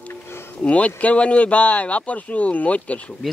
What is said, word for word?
મોજ કરવાની હોય ભાઈ, વાપરશું, મોજ કરશું.